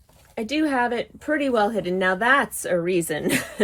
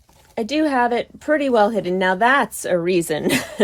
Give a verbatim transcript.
I do have it pretty well hidden. Now that's a reason